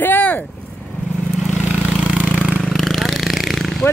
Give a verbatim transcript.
Here!